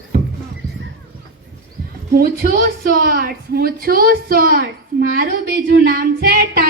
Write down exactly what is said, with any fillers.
હું છું શોર્ટ્સ હું છું શોર્ટ્સ મારું બીજું નામ છે